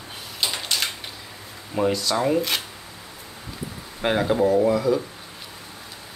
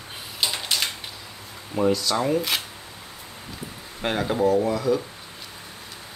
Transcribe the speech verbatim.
mười sáu. Đây là cái bộ hước